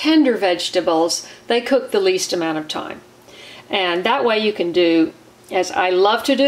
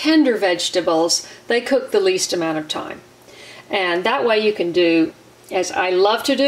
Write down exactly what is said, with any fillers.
tender vegetables, they cook the least amount of time. And that way you can do, as I love to do,